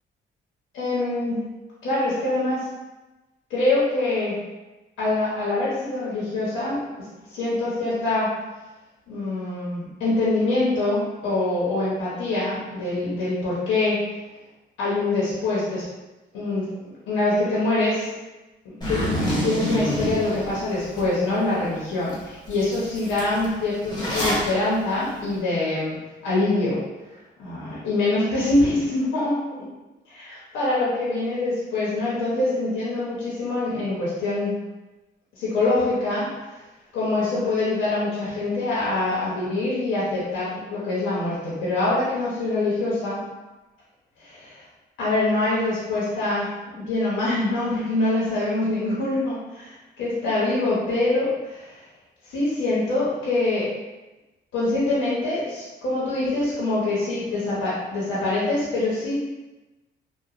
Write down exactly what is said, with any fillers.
Em, claro, es que además creo que al, al haber sido religiosa, es- siento cierta mm, entendimiento o, o empatía del, del por qué hay un después, des- un- una vez que te mueres, ti- tienes una historia de lo que pasa después, ¿no? En la religión. Y eso sí da un cierto tipo de esperanza y de mm, alivio, ah, y menos pesimismo para lo que viene después, ¿no? Entonces entiendo muchísimo en, en cuestión psicológica cómo eso puede ayudar a mucha gente a, a vivir y a aceptar lo que es la muerte. Pero ahora que no soy religiosa, a ver, no hay respuesta bien o mal, ¿no? Porque no la sabemos ninguno que está vivo, pero sí siento que conscientemente, s- como tú dices, como que sí, desapa- desapareces, pero sí